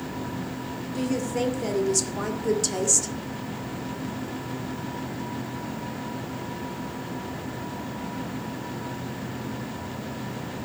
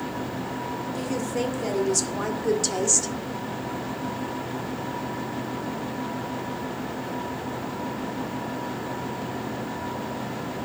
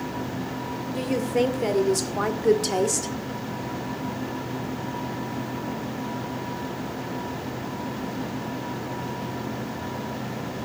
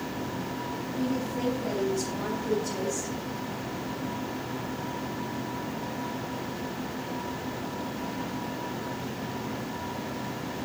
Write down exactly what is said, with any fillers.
Do you think that it is quite good taste?